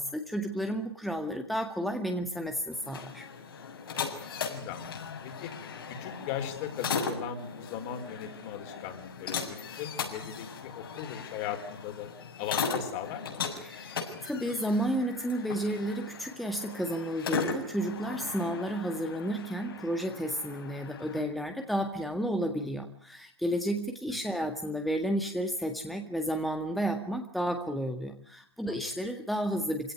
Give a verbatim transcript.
çocukların bu kuralları daha kolay benimsemesini sağlar. Tamam. Peki, küçük yaşta kazanılan bu zaman yönetimi alışkanlıkları çocukların ilerideki okul ve iş hayatında da avantaj sağlar mı? Tabii zaman yönetimi becerileri küçük yaşta kazanıldığında çocuklar sınavlara hazırlanırken proje tesliminde ya da ödevlerde daha planlı olabiliyor. Gelecekteki iş hayatında verilen işleri seçmek ve zamanında yapmak daha kolay oluyor. Bu da işleri daha hızlı